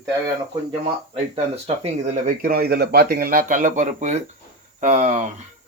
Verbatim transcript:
தேவையான கொஞ்சமாக லைட்டாக அந்த ஸ்டஃபிங் இதில் வைக்கிறோம். இதில் பார்த்திங்கன்னா கடலப்பருப்பு,